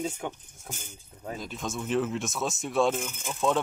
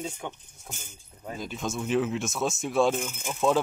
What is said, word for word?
Das kommt, das kommt nicht dabei. Ja, die versuchen hier irgendwie das Rost hier gerade auf Vordermann